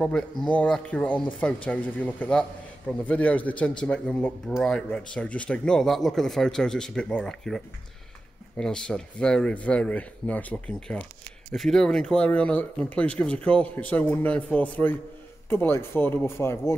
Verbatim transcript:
Probably more accurate on the photos if you look at that, but on the videos they tend to make them look bright red, so just ignore that, look at the photos, it's a bit more accurate. But as I said, very, very nice looking car. If you do have an inquiry on it, then please give us a call. It's oh one nine four three, eight eight four five five one.